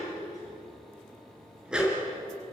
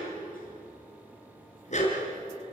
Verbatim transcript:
(no speech)